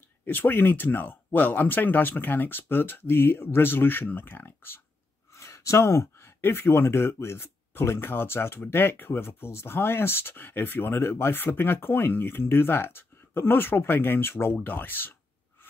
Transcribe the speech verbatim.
It's what you need to know. Well, I'm saying dice mechanics, but the resolution mechanics. So, if you want to do it with pulling cards out of a deck, whoever pulls the highest, if you want to do it by flipping a coin, you can do that. But most role-playing games roll dice.